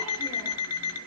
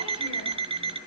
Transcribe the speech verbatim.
(no speech)